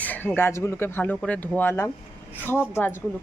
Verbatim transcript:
গাছগুলোকে ভালো করে ধোয়ালাম, সব গাছগুলো